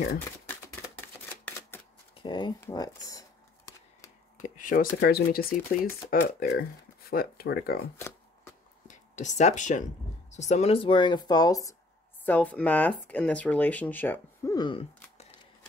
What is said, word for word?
here. Okay, let's okay, show us the cards we need to see, please. Oh, there. Flipped. Where'd it go? Deception. So someone is wearing a false self mask in this relationship. Hmm.